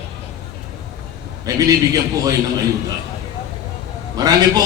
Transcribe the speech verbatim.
May binibigyan po kayo ng ayuda. Marami po